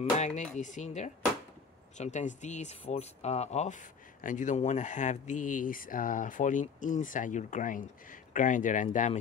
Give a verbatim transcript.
magnet is in there. Sometimes this falls uh, off, and you don't want to have this uh, falling inside your grind grinder and damage